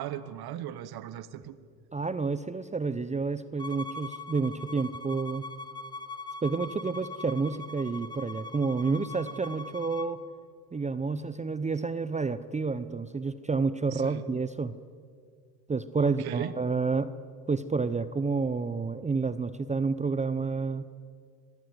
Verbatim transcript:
madre, tu madre o lo desarrollaste tú? Ah, no, ese lo desarrollé yo después de muchos, de mucho tiempo, después de mucho tiempo de escuchar música y por allá, como a mí me gustaba escuchar mucho, digamos, hace unos diez años Radioactiva, entonces yo escuchaba mucho rock Sí, y eso. Entonces por ok, allá, pues por allá como en las noches daban un programa